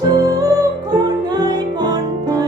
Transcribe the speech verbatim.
ทุกคนให้ปลอดภัย